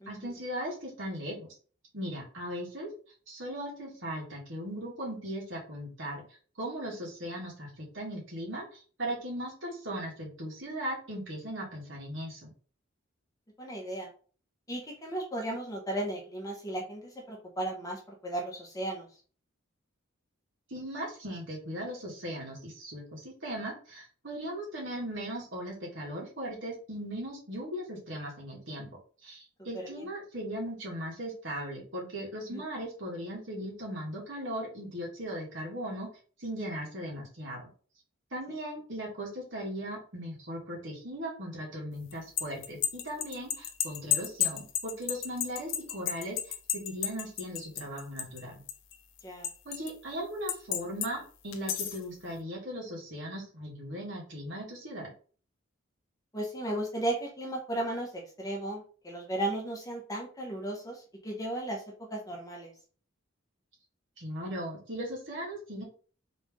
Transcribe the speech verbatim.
Hasta ciudades que están lejos. Mira, a veces solo hace falta que un grupo empiece a contar cómo los océanos afectan el clima para que más personas en tu ciudad empiecen a pensar en eso. Es buena idea. ¿Y qué cambios podríamos notar en el clima si la gente se preocupara más por cuidar los océanos? Si más gente cuida los océanos y sus ecosistemas, podríamos tener menos olas de calor fuertes y menos lluvias extremas en el tiempo. El Súper clima bien. sería mucho más estable porque los Mm, mares podrían seguir tomando calor y dióxido de carbono sin llenarse demasiado. sí. También la costa estaría mejor protegida contra tormentas fuertes y también contra erosión, porque los manglares y corales seguirían haciendo su trabajo natural. Ya. Oye, ¿hay alguna forma en la que te gustaría que los océanos ayuden al clima de tu ciudad? Pues sí, me gustaría que el clima fuera menos extremo, que los veranos no sean tan calurosos y que lleven las épocas normales. Claro, si los océanos tienen